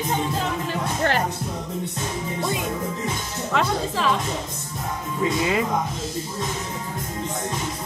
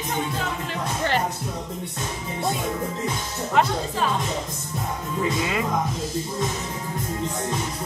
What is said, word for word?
Bread. I have this off. Mm-hmm.